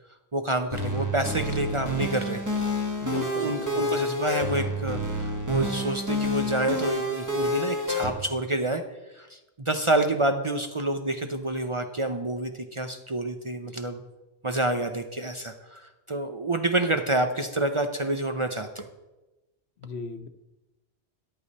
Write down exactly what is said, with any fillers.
वो काम कर रहे हैं, वो पैसे के लिए काम नहीं कर रहे। उन- उनका जज्बा है, वो एक वो सोचते हैं कि वो जाएं तो एक वही ना एक छाप छोड़ के जाएं। दस साल के बाद भी उसको लोग देखे तो बोले वाह क्या मूवी थी, क्या स्टोरी थी, मतलब मजा आ गया देख के ऐसा। तो वो डिपेंड करता है आप किस तरह का छवि छोड़ना चाहते हो। जी।